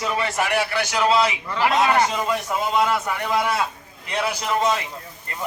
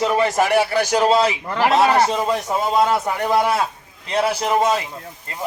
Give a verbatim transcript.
रुपये साडे अकराशे रुपये, बाराशे रुपये, सव्वा बारा, साडेबारा, तेराशे रुपये.